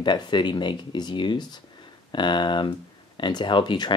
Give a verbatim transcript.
about thirty meg is used. Um, and to help you train